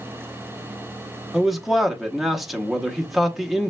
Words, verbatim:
I was glad of it, and asked him whether he thought the